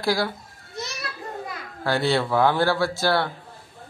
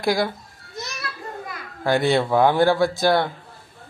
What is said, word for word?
रखेगा। अरे वाह मेरा बच्चा।